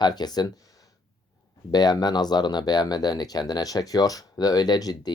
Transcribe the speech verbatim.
herkesin beğenme nazarını, beğenmelerini kendine çekiyor ve öyle ciddi